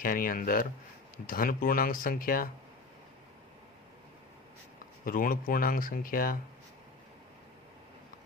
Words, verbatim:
સંખ્યાની અંદર ધન પૂર્ણાંક સંખ્યા, ઋણ પૂર્ણાંક સંખ્યા